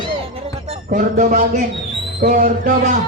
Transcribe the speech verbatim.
Cordoba again. Cordoba.